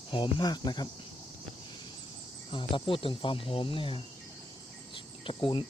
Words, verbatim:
หอมมากนะครับถ้าพูดถึงความหอมเนี่ยตระกูล